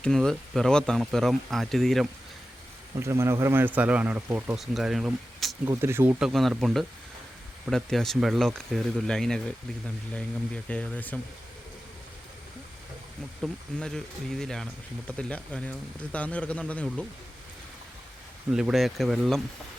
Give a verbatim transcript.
ുന്നത് പിറവത്താണ്. പിറവം ആറ്റുതീരം വളരെ മനോഹരമായ സ്ഥലമാണ്. ഇവിടെ ഫോട്ടോസും കാര്യങ്ങളും നമുക്ക് ഒത്തിരി ഷൂട്ടൊക്കെ നടപ്പുണ്ട്. ഇവിടെ അത്യാവശ്യം വെള്ളമൊക്കെ കയറി ഇത് ലൈനൊക്കെ ഇരിക്കുന്നുണ്ട്. ലൈൻ കമ്പിയൊക്കെ ഏകദേശം മുട്ടും എന്നൊരു രീതിയിലാണ്, പക്ഷെ മുട്ടത്തില്ല, അതിന് കുറച്ച് താഴ്ന്നു കിടക്കുന്നുണ്ടെന്നേ ഉള്ളൂ. ഇവിടെയൊക്കെ വെള്ളം